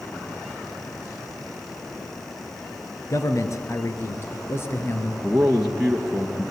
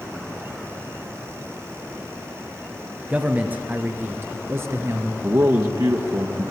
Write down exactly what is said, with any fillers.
Government, I repeat, was to him. The world is beautiful.